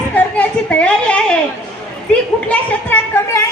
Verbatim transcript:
करण्याची तयारी आहे ती कुठल्या क्षेत्रात कमी आहे